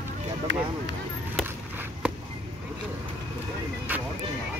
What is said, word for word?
గడ్డ బాగుంది